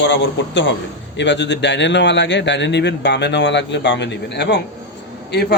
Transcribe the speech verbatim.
বরাবর করতে হবে। এবার যদি ডাইনে নেওয়া লাগে ডাইনে নেবেন, বামে নেওয়া লাগলে বামে নেবেন। এবং এই